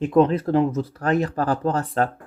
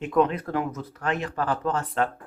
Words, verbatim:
et qu'on risque donc de vous trahir par rapport à ça.